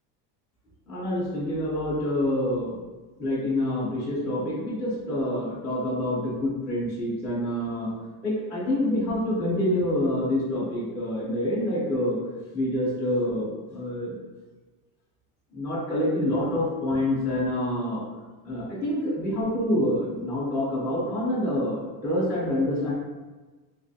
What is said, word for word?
And I was thinking about uh, like in a precious topic, we just uh, talk about the good friendships and uh, like I think we have to continue uh, this topic uh, in the end. Like uh, we just uh, uh, not collecting lot of points and uh, uh, I think we have to uh, now talk about on the trust and understanding